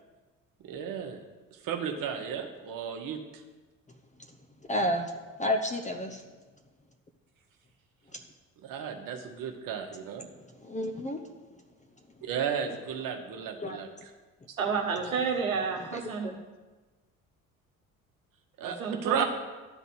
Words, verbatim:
Yeah, family car, yeah, or youth. Ah, five seaters. Ah, that's a good car, you know. Mm-hmm. Yes, good luck, good luck, good luck. صباح الخير يا حسن. Uh, Trump.